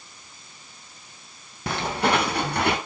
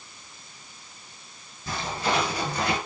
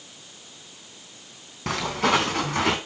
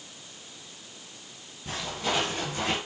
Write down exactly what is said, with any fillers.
(no speech)